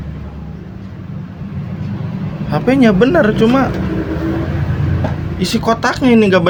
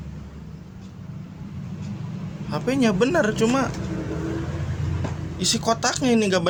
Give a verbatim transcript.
H P-nya bener, cuma isi kotaknya ini gak bener.